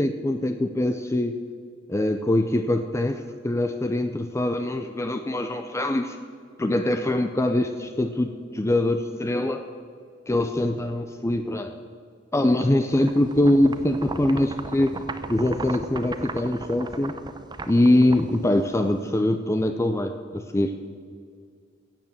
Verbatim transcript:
quanto é que o P S G, eh, com a equipa que tem, se calhar estaria interessada num jogador como o João Félix, porque até foi um bocado este estatuto de jogador estrela que eles tentaram se livrar. Ah, mas não sei, porque eu de certa forma acho que o João Félix não vai ficar no Chelsea e pá, eu gostava de saber para onde é que ele vai a seguir.